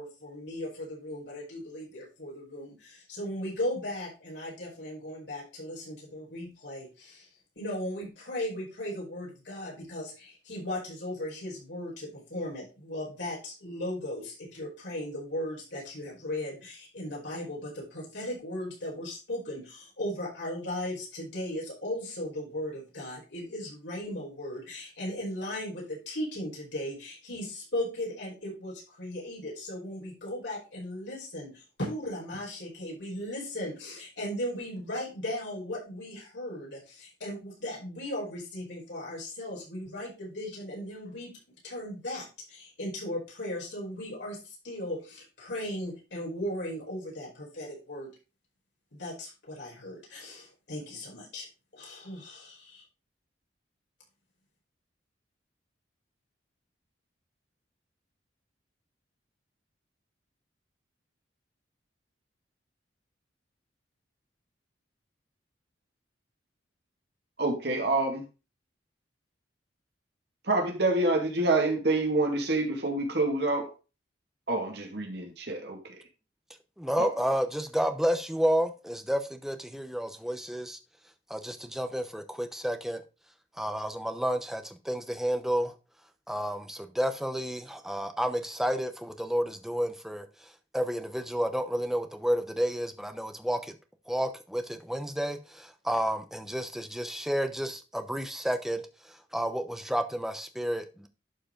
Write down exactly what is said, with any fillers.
for me or for the room, but I do believe they're for the room. So when we go back, and I definitely am going back to listen to the replay, you know, when we pray, we pray the word of God because he watches over his word to perform it. Well, that's logos if you're praying the words that you have read in the Bible. But the prophetic words that were spoken over our lives today is also the word of God. It is Rhema word. And in line with the teaching today, he spoke it and it was created. So when we go back and listen, we listen and then we write down what we heard and that we are receiving for ourselves. We write the vision and then we turn that into a prayer. So we are still praying and warring over that prophetic word. That's what I heard. Thank you so much. Okay, um, Prophet Devion, did you have anything you wanted to say before we close out? Oh, I'm just reading in the chat. Okay. No, uh, just God bless you all. It's definitely good to hear your all's voices. Uh, just to jump in for a quick second, uh, I was on my lunch, had some things to handle. Um, so definitely, uh, I'm excited for what the Lord is doing for every individual. I don't really know what the word of the day is, but I know it's Walk It, Walk With It Wednesday. Um, and just to just share just a brief second, uh, what was dropped in my spirit.